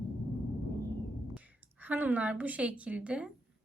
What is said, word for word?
Hanımlar bu şekilde